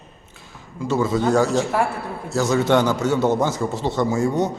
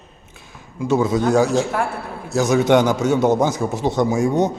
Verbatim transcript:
Ну, добре, тоді я, я, я завітаю на прийом до Лобанського, послухаємо його,